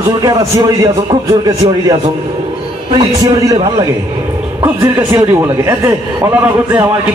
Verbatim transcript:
জোরকে আবার শিওরি দিয়াছুন, খুব জোরকে শিওরি দিয়াছুন। শিওরি দিলে ভাল লাগে, খুব জোরকে শিওরি দিব লাগে। এতে অলাবা করতে আমার কি